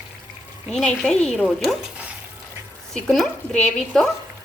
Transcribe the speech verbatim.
నేనైతే ఈరోజు చికెను గ్రేవీతో